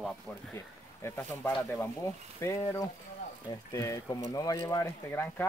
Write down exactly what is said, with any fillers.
porque estas son varas de bambú, pero este, como no va a llevar este gran carga,